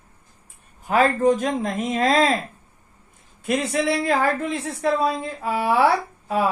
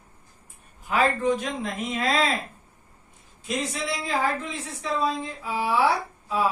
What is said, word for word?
hydrogen नहीं है, फिर से लेंगे, हाइड्रोलिसिस करवाएंगे, आर